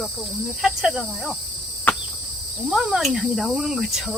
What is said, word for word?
오늘 사 차잖아요. 어마어마한 양이 나오는 거죠.